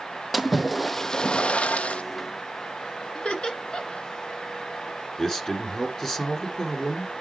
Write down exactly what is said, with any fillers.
This didn't help to solve the problem.